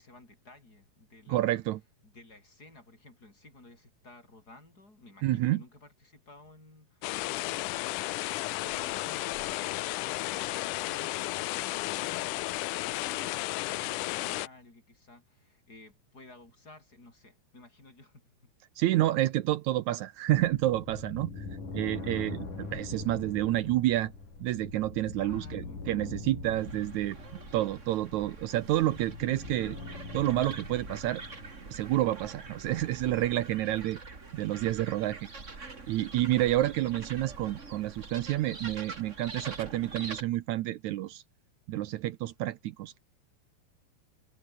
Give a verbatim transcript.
se van detalles de la, correcto. de la escena, por ejemplo, en sí, cuando ya se está rodando. Me imagino uh-huh. que nunca he participado en... que quizá eh, pueda usarse, no sé, me imagino yo. Sí, no, es que to, todo pasa, todo pasa, ¿no? Eh, eh, es más desde una lluvia, desde que no tienes la luz que, que necesitas, desde todo, todo, todo. O sea, todo lo que crees que, todo lo malo que puede pasar, seguro va a pasar. O sea, esa es la regla general de, de los días de rodaje. Y, y mira, y ahora que lo mencionas con, con la sustancia, me, me, me encanta esa parte. A mí también, yo soy muy fan de, de, los, de los efectos prácticos.